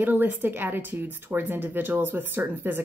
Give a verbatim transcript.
fatalistic attitudes towards individuals with certain physical